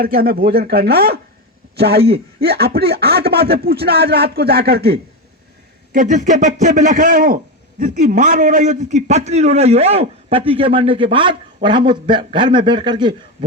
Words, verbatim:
करके हमें भोजन करना चाहिए। ये अपनी आत्मा से पूछना आज रात को जाकर के कि जिसके बच्चे बिलख रहे हो, जिसकी मां रो रही हो, जिसकी पत्नी रो रही हो पति के मरने के बाद, और हम उस घर में बैठ करके